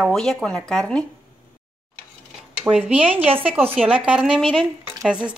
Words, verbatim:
la olla con la carne. Pues bien, ya se coció la carne, miren, ya se está